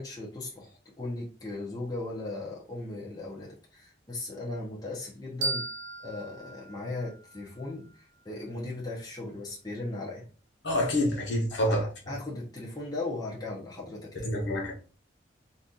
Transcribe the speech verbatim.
كانتش تصلح تكون ليك زوجة ولا أم لأولادك. بس أنا متأسف جدا. آه، معايا تليفون. آه، المدير بتاعي في الشغل بس بيرن عليا. اه، اكيد اكيد، اتفضل. اه، هاخد التليفون ده وهرجع لحضرتك كده تاني. كده معاك.